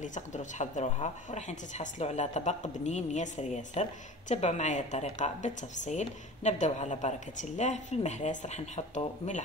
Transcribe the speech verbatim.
اللي تقدروا تحضروها، وراح انت تحصلوا على طبق بنين ياسر ياسر. تبعوا معايا الطريقه بالتفصيل. نبداو على بركه الله. في المهراس راح نحطوا ملعقه